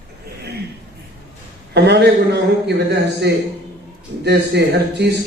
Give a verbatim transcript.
हमारे गुनाहों की वजह से जैसे हर चीज